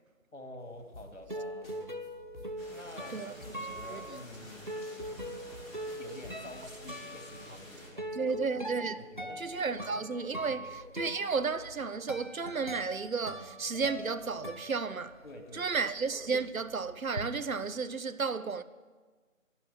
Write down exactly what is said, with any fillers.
哦，好的吧。那对，有点糟心的时候。对对对，就确实很糟心，因为对，因为我当时想的是，我专门买了一个时间比较早的票嘛，专门买了一个时间比较早的票，然后就想的是，就是到了广。